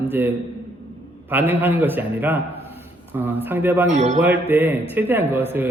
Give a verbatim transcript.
이제 반응하는 것이 아니라 어, 상대방이 요구할 때 최대한 그것을